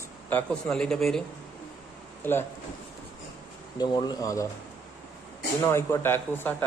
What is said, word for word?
Tacos നല്ലതിന്റെ പേര് അല്ലേ? ഇതിന്റെ മുകളിൽ ആ അതാ ഇന്ന് വായിക്കോ ടാക്കോസ